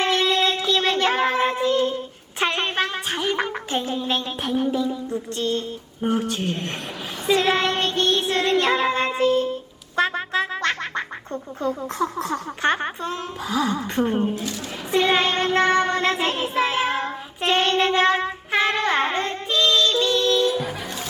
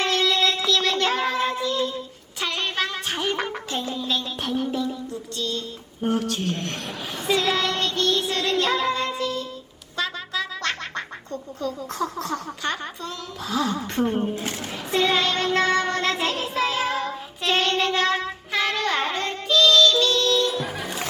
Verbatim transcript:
느낌은 야지 찰방 찰방 탱랭 탱탱 묵지 묵지 슬라임 기술은 여러가지 꽉꽉꽉꽉꽉 콕콕콕 파풍 파풍 슬라임은 너무나 재밌어요. 재밌는 건 하루하루 티비